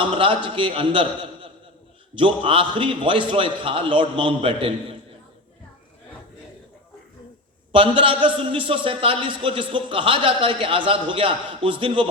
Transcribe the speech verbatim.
साम्राज्य के अंदर जो आखिरी वॉइसरॉय था लॉर्ड माउंटबेटन, पंद्रह अगस्त उन्नीस सौ सैंतालीस को जिसको कहा जाता है कि आजाद हो गया, उस दिन वो